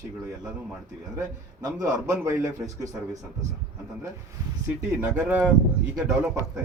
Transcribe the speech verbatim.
ಪಕ್ಷಿಗಳು ಎಲ್ಲನೂ ಮಾಡ್ತೀವಿ. ಅಂದರೆ ನಮ್ಮದು urban wild life rescue service ಅಂತ ಸರ್. ಅಂತಂದರೆ ಸಿಟಿ ನಗರ ಈಗ ಡೆವಲಪ್ ಆಗ್ತಾ ಇದೆ.